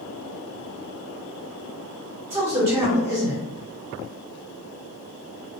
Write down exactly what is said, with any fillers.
It's also terrible, isn't it?